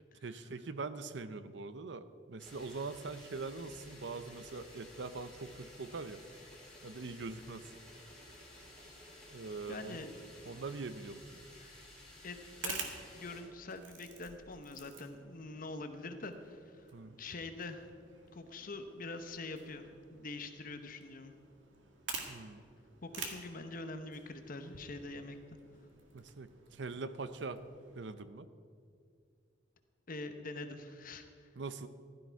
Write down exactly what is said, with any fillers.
Keşkeki ben de sevmiyorum bu arada da. Mesela o zaman sen şeylerden nasılsın? Bazı mesela etler falan çok kötü kokar ya. Ya da iyi gözükmez. Ee, Yani Onları yiyebiliyorum. etten görüntüsel bir beklentim olmuyor zaten, ne olabilir de Hı. şeyde kokusu biraz şey yapıyor, değiştiriyor düşüncemi. Koku çünkü bence önemli bir kriter şeyde, yemekte. Mesela kelle paça denedin mi? E, denedim. Nasıl?